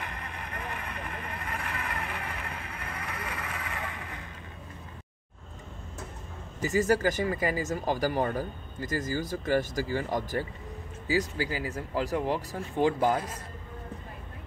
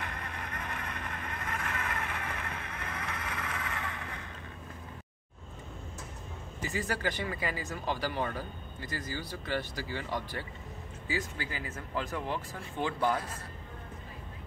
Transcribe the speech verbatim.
This is the crushing mechanism of the model, which is used to crush the given object. This mechanism also works on four bars.